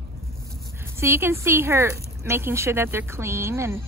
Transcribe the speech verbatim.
So you can see her making sure that they're clean and